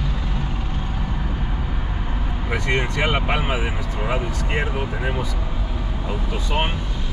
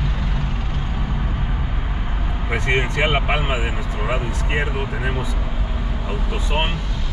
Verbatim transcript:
Residencial La Palma de nuestro lado izquierdo. Tenemos AutoZone.